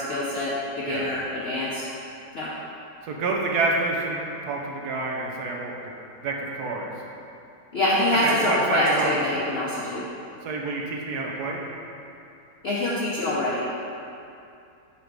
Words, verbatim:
skill set, beginner, advanced. No. So go to the gas station, talk to the guy, and say, I want a deck of cards. Yeah, he has his own class that he can also do. Say, will you teach me how to play? Yeah, he'll teach you already.